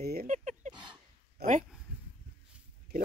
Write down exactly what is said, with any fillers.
Ele. Oi?